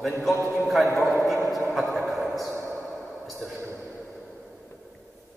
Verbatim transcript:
Wenn Gott ihm kein Wort gibt, hat er keins. Ist er stumm.